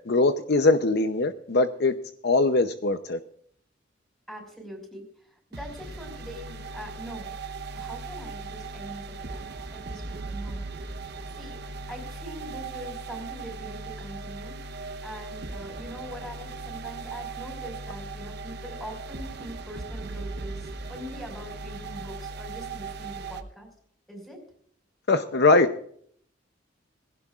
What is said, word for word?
Growth isn't linear, but it's always worth it. Absolutely. That's it for today's. Uh, no. How can I just end this episode? No. See, I think this is something that we need to continue. And uh, you know what, Alex? Sometimes I've noticed that you know people often think personal growth is only about reading books or just listening to podcasts. Is it? Right.